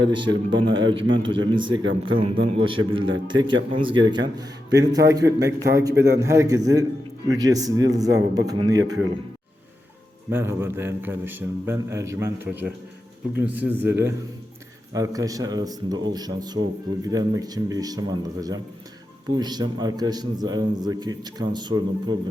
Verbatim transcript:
Kardeşlerim bana Ercüment Hocam Instagram kanalından ulaşabilirler. Tek yapmanız gereken beni takip etmek. Takip eden herkese ücretsiz yıldızlama bakımını yapıyorum. Merhaba değerli kardeşlerim. Ben Ercüment Hoca. Bugün sizlere arkadaşlar arasında oluşan soğukluğu gidermek için bir işlem anlatacağım. Bu işlem arkadaşınızla aranızdaki çıkan sorunun problemi